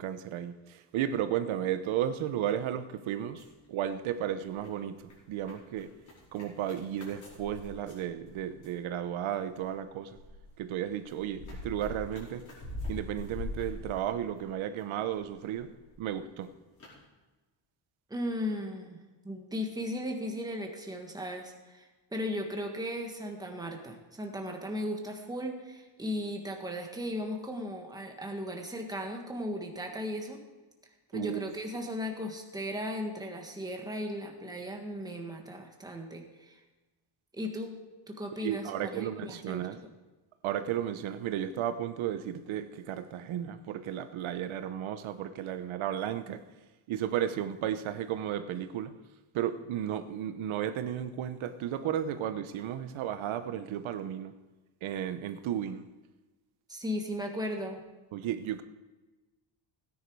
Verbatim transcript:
cáncer ahí. Oye, pero cuéntame, de todos esos lugares a los que fuimos, ¿cuál te pareció más bonito? Digamos que como para ir después de, la, de, de, de graduada y toda la cosa, que tú hayas dicho, oye, este lugar realmente, independientemente del trabajo y lo que me haya quemado o sufrido, me gustó. Mm, difícil, difícil elección, ¿sabes? Pero yo creo que Santa Marta. Santa Marta me gusta full. Y te acuerdas que íbamos como a, a lugares cercanos, como Buritaca y eso. Pues yo creo que Uf, esa zona costera entre la sierra y la playa me mata bastante. ¿Y tú? ¿Tú qué oye, opinas? ahora ¿Cuál que lo es la que más te mencionas, gustó? ahora que lo mencionas, mira, yo estaba a punto de decirte que Cartagena, porque la playa era hermosa, porque la arena era blanca, y eso parecía un paisaje como de película, pero no, no había tenido en cuenta, ¿tú te acuerdas de cuando hicimos esa bajada por el río Palomino en, en Tubing? Sí, sí me acuerdo. Oye, yo